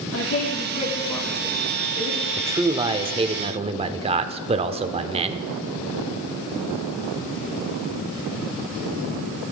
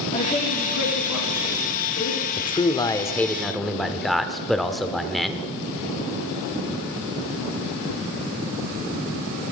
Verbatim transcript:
True lie is hated not only by the gods, but also by men.